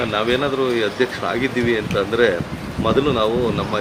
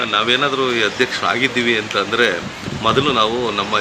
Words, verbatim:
ನಾವೇನಾದರೂ ಈ ಅಧ್ಯಕ್ಷರಾಗಿದ್ದೀವಿ ಅಂತಂದರೆ ಮೊದಲು ನಾವು ನಮ್ಮ